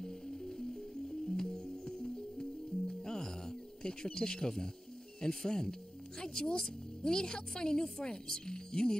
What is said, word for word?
Ah, Petra Tishkovna. And friend. Hi, Jules. We need help finding new friends. You need